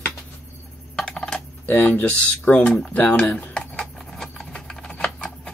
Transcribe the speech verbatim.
and just screw them down in.